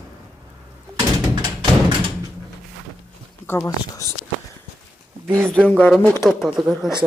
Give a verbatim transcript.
Kabaç olsun. Biz dün karamuk topladık arkadaşlar.